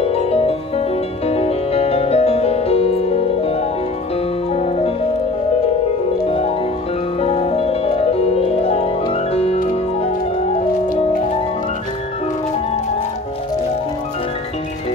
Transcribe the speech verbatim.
(no speech)